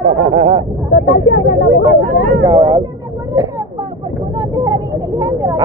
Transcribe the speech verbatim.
Total, siempre andamos a hablar. Cabal. Porque uno antes era bien inteligente.